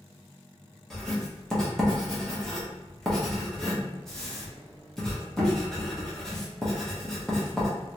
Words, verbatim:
(no speech)